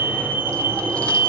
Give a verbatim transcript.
(no speech)